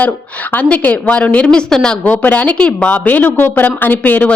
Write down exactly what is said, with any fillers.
అందుకే వారు నిర్మిస్తున్న గోపురానికి బాబేలు గోపురం అని పేరు